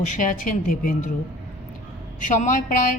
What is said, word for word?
বসে আছেন দেবেন্দ্র। সময় প্রায়